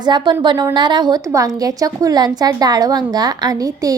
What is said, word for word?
आज आपण बनवणार आहोत वांग्याच्या फुलांचा डाळ वांगा आणि ते